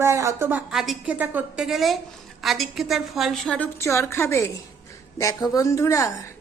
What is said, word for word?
অথবা আদিক্ষেতা করতে গেলে আদিক্ষেতার ফলস্বরূপ চর খাবে। দেখো বন্ধুরা,